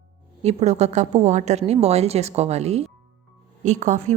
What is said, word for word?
ఇప్పుడు ఒక కప్పు వాటర్ని బాయిల్ చేసుకోవాలి. ఈ కాఫీ